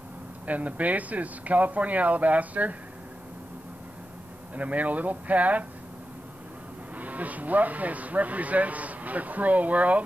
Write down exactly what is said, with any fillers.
And the base is California alabaster. And I made a little path. This roughness represents the cruel world.